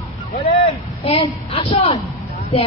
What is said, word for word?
And action!